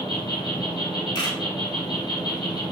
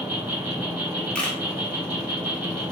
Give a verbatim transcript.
(no speech)